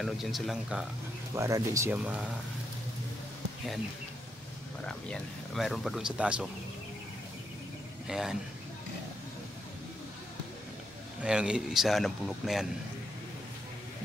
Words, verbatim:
ano dyan sa langka para di siya ma yan, marami yan, mayroon pa dun sa taso. Ayan, ayan, isa na bulok na yan.